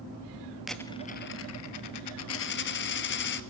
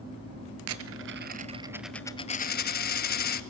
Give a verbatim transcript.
(no speech)